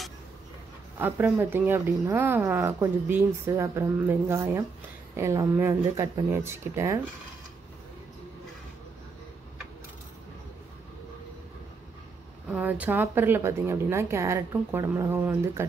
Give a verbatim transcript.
அப்புறம் பார்த்தீங்க அப்படின்னா கொஞ்சம் பீன்ஸு அப்புறம் வெங்காயம் எல்லாமே வந்து கட் பண்ணி வச்சுக்கிட்டேன். சாப்பரில் பார்த்தீங்க அப்படின்னா கேரட்டும் குடமிளகாவும் வந்து கட்